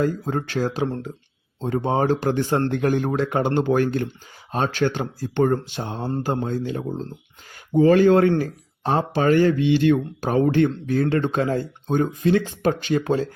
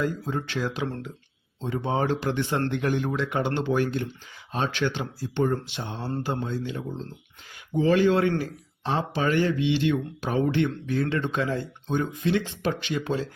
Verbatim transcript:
ഒരു ക്ഷേത്രമുണ്ട്. ഒരുപാട് പ്രതിസന്ധികളിലൂടെ കടന്നുപോയെങ്കിലും ആ ക്ഷേത്രം ഇപ്പോഴും ശാന്തമായി നിലകൊള്ളുന്നു. ഗ്വാളിയോറിന് ആ പഴയ വീര്യവും പ്രൗഢിയും വീണ്ടെടുക്കാനായി ഒരു ഫിനിക്സ് പക്ഷിയെപ്പോലെ